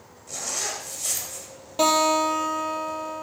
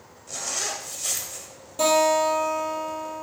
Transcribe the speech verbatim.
(no speech)